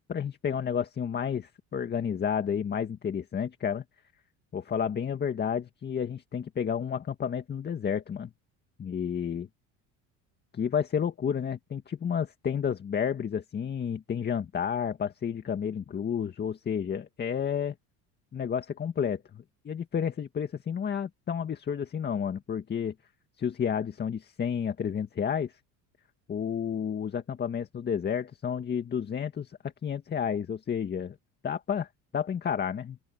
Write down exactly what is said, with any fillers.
Pra gente pegar um negocinho mais organizado aí, mais interessante, cara, vou falar bem a verdade que a gente tem que pegar um acampamento no deserto, mano. E que vai ser loucura, né? Tem tipo umas tendas berbers assim, tem jantar, passeio de camelo incluso, ou seja, é o negócio é completo. E a diferença de preço assim não é tão absurda assim não, mano, porque se os riads são de cem a trezentos reais, os acampamentos no deserto são de duzentos a quinhentos reais, ou seja, dá pra, dá pra encarar, né?